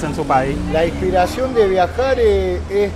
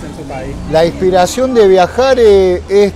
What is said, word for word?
en su país. La inspiración de viajar eh, es